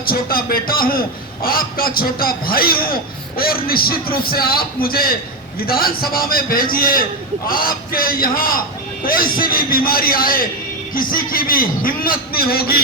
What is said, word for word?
छोटा बेटा हूं, आपका छोटा भाई हूं और निश्चित रूप से आप मुझे विधानसभा में भेजिए। आपके यहाँ कोई सी भी बीमारी आए, किसी की भी हिम्मत नहीं होगी